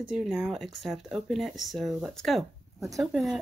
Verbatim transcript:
do now except open it, so let's go. Let's open it.